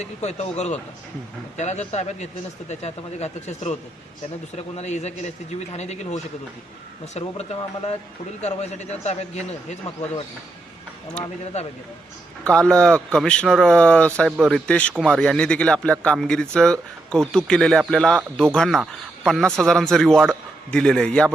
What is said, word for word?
देखील कोयता उगारत होता. त्याला जर ताब्यात घेतलं नसतं, त्याच्या हातामध्ये घातक शस्त्र होतं, त्यांना दुसऱ्या कोणाला इजा केली असती, जीवितहानी देखील होऊ शकत होती. मग सर्वप्रथम आम्हाला पुढील कारवाईसाठी त्याला ताब्यात घेणं हेच महत्त्वाचं वाटलं, त्यामुळे आम्ही त्याला ताब्यात घेतलं. काल कमिशनर साहेब रितेश कुमार यांनी देखील आपल्या कामगिरीचं कौतुक केलेलं आहे. आपल्याला दोघांना पन्नास हजारांचं रिवॉर्ड दिलेलं आहे. या